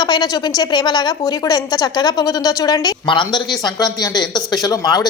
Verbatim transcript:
పైన చూపించే ప్రేమలాగా పూరి కూడా ఎంత చక్కగా పొంగుతుందో చూడండి. మనందరికీ సంక్రాంతి అంటే ఎంత స్పెషల్, మామిడి